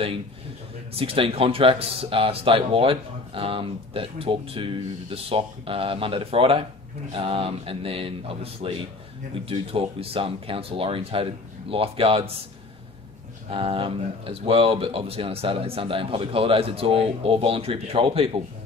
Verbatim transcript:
sixteen contracts uh, statewide um, that talk to the S O C uh, Monday to Friday, um, and then obviously we do talk with some council-orientated lifeguards um, as well, but obviously on a Saturday, Sunday and public holidays it's all, all voluntary patrol people.